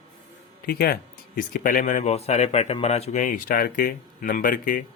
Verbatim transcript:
ठीक है। इसके पहले मैंने बहुत सारे पैटर्न बना चुके हैं स्टार के, नंबर के,